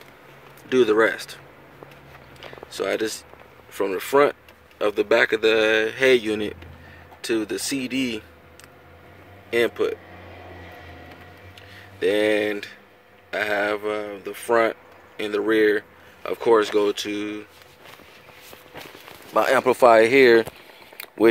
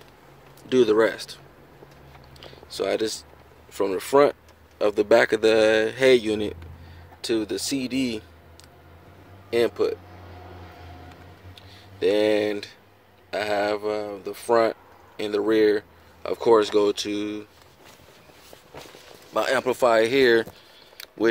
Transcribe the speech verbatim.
do the rest. So I just, from the front of the back of the head unit to the C D input. Then I have uh, the front and the rear, of course, go to my amplifier here,